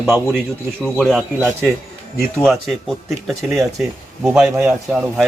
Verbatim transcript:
বাবু রিজু থেকে শুরু করে আকিল আছে, জিতু আছে, প্রত্যেকটা ছেলে আছে, বোবাই ভাই আছে, আরও ভাই